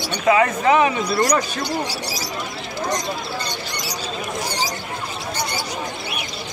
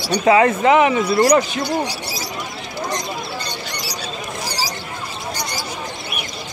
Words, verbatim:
انت عايز لا نزلوا لك شيبو.